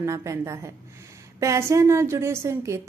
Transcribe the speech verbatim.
ਕਰਨਾ ਪੈਂਦਾ ਹੈ। ਪੈਸਿਆਂ ਨਾਲ ਜੁੜੇ ਸੰਕੇਤਾਂ